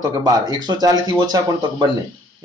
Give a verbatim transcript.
तो के बार एक सौ चालीस थी ओछा पण तो के बने